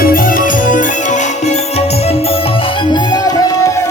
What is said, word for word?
(no speech)